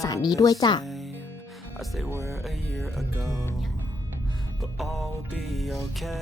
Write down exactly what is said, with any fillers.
สารนี้ด้วยจ้ะ